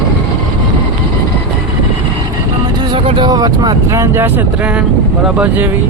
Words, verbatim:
તમે જોઈ શકો છો વચમાં ટ્રેન જશે, ટ્રેન બરાબર જેવી